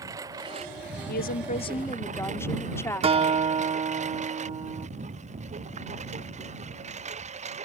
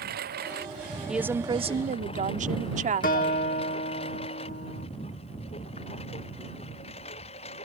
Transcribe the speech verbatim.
He is imprisoned in the dungeon chapel.